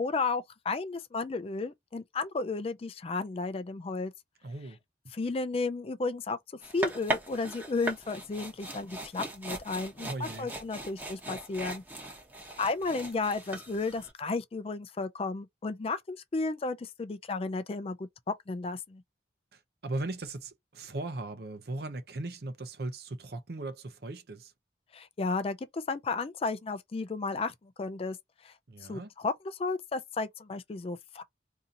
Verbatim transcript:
oder auch reines Mandelöl in andere Öle, die schaden leider dem Holz. Oh. Viele nehmen übrigens auch zu viel Öl oder sie ölen versehentlich dann die Klappen mit ein. Und Oh das je. sollte natürlich nicht passieren. Einmal im Jahr etwas Öl, das reicht übrigens vollkommen. Und nach dem Spielen solltest du die Klarinette immer gut trocknen lassen. Aber wenn ich das jetzt vorhabe, woran erkenne ich denn, ob das Holz zu trocken oder zu feucht ist? Ja, da gibt es ein paar Anzeichen, auf die du mal achten könntest. Zu Ja? trockenes Holz, das zeigt zum Beispiel so